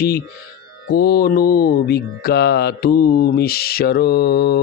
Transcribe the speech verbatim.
কোনো বিজ্ঞাতুমিশ্বর।